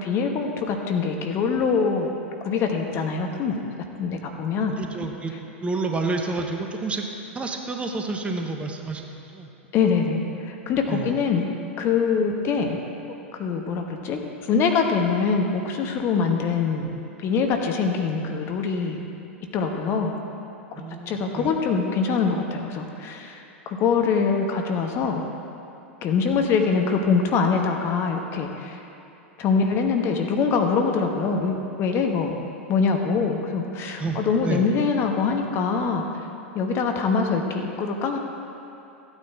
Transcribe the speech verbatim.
비닐봉투 같은 게 이렇게 롤로 구비가 돼 있잖아요, 큰 마트 같은 데 가 보면. 그렇죠. 그 롤로 말려 있어 가지고 쪼끔씩 하나씩 뜯어서 쓸 수 있는 거 말씀하시는 거죠? 네네네. 근데 네. 거기는 그게 그 뭐라 그러지? 분해가 되는 옥수수로 만든 비닐같이 생긴 그 롤이 있더라고요. 그 어 자체가 네. 그건 좀 괜찮은 것 같아요. 그래서 그거를 가져와서 이렇게 음식물 쓰레기는 그 봉투 안에다가 이렇게 정리를 했는데 이제 누군가가 물어보더라고요. "왜 왜 이래 이거 뭐냐."고. 그래서 어 "아 너무 네. 냄새 나고 하니까 여기다가 담아서 이렇게 입구를 까"